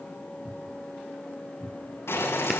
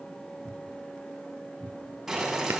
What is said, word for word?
(no speech)